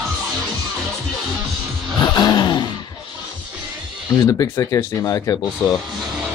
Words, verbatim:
Takže ten Pixel Cache, který má jaké boso.